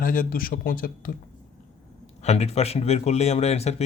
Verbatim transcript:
হাজার দুশো পঁচাত্তর। হান্ড্রেড পার্সেন্ট বের করলেই আমরা অ্যান্সার পেয়ে